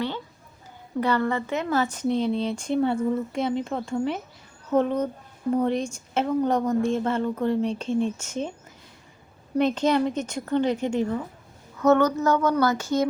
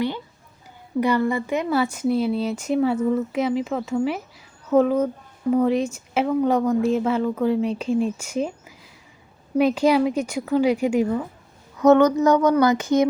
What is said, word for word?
আমি গামলাতে মাছ নিয়ে নিয়েছি। মাছগুলোকে আমি প্রথমে হলুদ, মরিচ এবং লবণ দিয়ে ভালো করে মেখে নিচ্ছি। মেখে আমি কিছুক্ষণ রেখে দিব। হলুদ লবণ মাখিয়ে